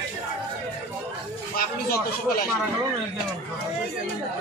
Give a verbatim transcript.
আপনি যত সকালে